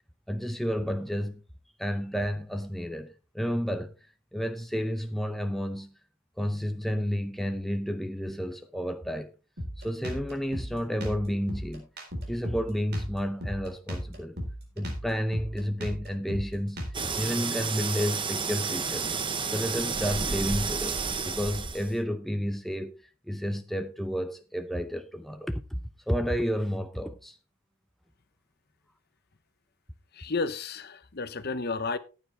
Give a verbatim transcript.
Adjust your budget and plan as needed. Remember, even saving small amounts consistently can lead to big results over time. So, saving money is not about being cheap, it is about being smart and responsible. With planning, discipline, and patience, anyone can build a secure future. So, let us start saving today because every rupee we save is a step towards a brighter tomorrow. So, what are your more thoughts? Yes, that's certain. You are right.